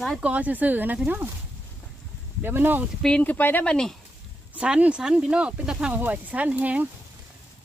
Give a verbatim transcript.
ลายกอซื่อๆนะพี่น้องเดี๋ยวพี่น้องปีนขึ้นไปได้บ้านี่สันสันพี่น้องเป็นตะพังหัวสันแห้ง